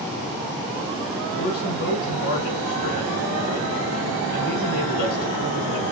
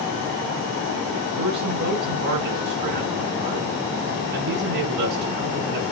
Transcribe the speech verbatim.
There were some ways and margins of strand, and these enabled us to